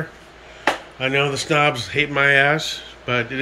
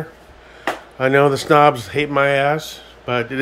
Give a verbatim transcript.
I know the snobs hate my ass, but it